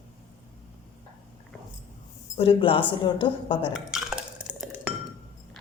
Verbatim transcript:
ഒരു ഗ്ലാസ്സിലോട്ട് പകരാം.